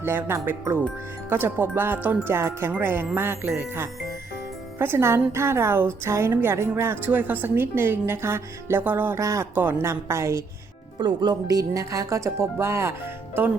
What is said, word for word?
แล้วนำไปปลูกก็จะพบว่าต้นจะแข็งแรงมากเลยค่ะเพราะฉะนั้นถ้าเราใช้น้ำยาเร่งรากช่วยเขาสักนิดนึงนะคะแล้วก็ล่อรากก่อนนำไปปลูกลงดินนะคะก็จะพบว่าต้น